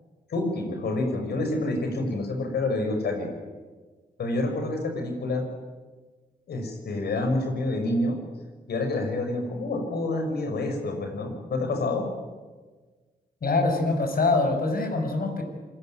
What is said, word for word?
Chucky, mejor dicho. Yo le siempre le dije Chucky, no sé por qué ahora le digo Chucky. Pero yo recuerdo que esta película este, me daba mucho miedo de niño y ahora que las veo digo, ¿cómo me pudo dar miedo esto? Pues, ¿no? ¿No te ha pasado? Claro, sí me ha pasado. Lo que pasa es que cuando somos